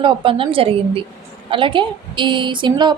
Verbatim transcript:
ఒప్పందం జరిగింది. అలాగే ఈ సిమ్లా